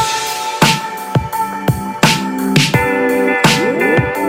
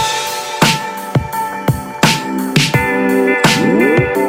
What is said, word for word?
(no speech)